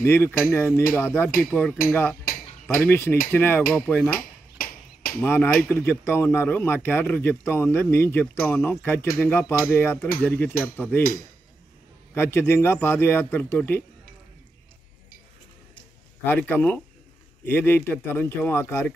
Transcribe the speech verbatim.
మీరు కన్యా మీరు అథారిటీపూర్వకంగా పర్మిషన్ ఇచ్చినా ఇవ్వకపోయినా మా నాయకులు చెప్తా ఉన్నారు, మా క్యాడర్ చెప్తా ఉంది, మేము చెప్తా ఉన్నాం, ఖచ్చితంగా పాదయాత్ర జరిగి తీరుతుంది. ఖచ్చితంగా పాదయాత్రతోటి కార్యక్రమం ఏదైతే తరంచామో ఆ కార్యక్రమం